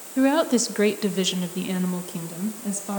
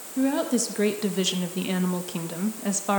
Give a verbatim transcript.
Throughout this great division of the animal kingdom, as far